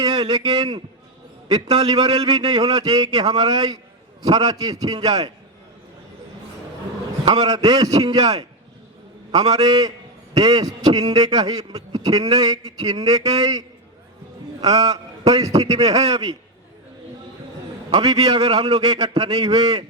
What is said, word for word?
है, लेकिन इतना लिबरल भी नहीं होना चाहिए कि हमारा सारा चीज छीन जाए, हमारा देश छीन जाए। हमारे देश छीनने का ही छीनने छीनने के ही परिस्थिति में है अभी अभी भी अगर हम लोग इकट्ठा नहीं हुए